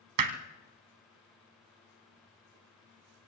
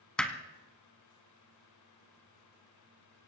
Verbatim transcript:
(no speech)